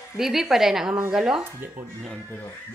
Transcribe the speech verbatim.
Bibi pa dahil na nga manggalo? Hindi po noon pero